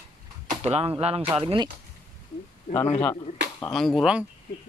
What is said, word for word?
Ito lanang lanang saring ini. Lanang sa lanang gurang.